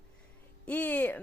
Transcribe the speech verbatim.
Y